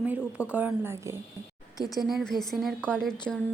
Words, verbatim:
জমির উপকরণ লাগে। কিচেনের ভেসিনের কলের জন্য